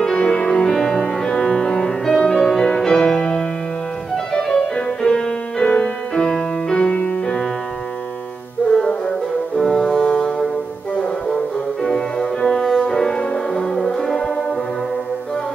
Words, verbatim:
(no speech)